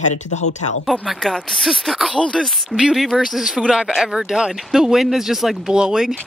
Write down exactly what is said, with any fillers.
headed to the hotel. Oh my god, this is the coldest beauty versus food I've ever done. The wind is just like blowing.